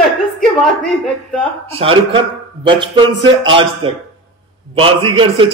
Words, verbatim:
उसके बाद नहीं लगता। शाहरुख खान बचपन से आज तक बाजीगर से